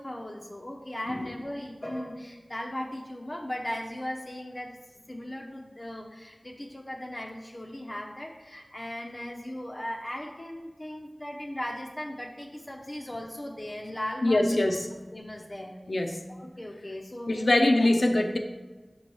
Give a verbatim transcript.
also. Okay, I have never eaten dal bati churma, but as you are saying that it's similar to the litti chokha, then I will surely have that. And as you, uh, I can think that in Rajasthan, gatte ki sabzi is also there, and lal mohan Yes, is also yes, famous there. yes. Okay, okay. So It's very delicious. Gatte.